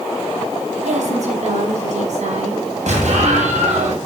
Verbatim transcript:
Yes, and take a lot of deep sigh.